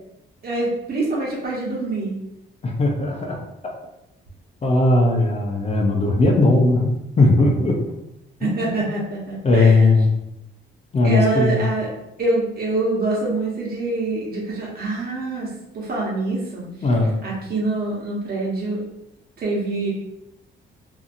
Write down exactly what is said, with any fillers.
É, principalmente a parte de dormir. Ai, ai, é, não dormir é bom, né? É, ah, mas que Ela, legal. a- eu, eu gosto muito de, de cachorro. Ah, por falar nisso, Ah, aqui no, no prédio teve.